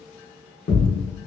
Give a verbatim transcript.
(no speech)